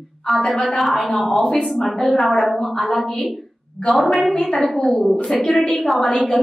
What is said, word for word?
ఆ తర్వాత ఆయన ఆఫీస్ మంటలు రావడము, అలాగే గవర్నమెంట్ ని తనకు సెక్యూరిటీ కావాలి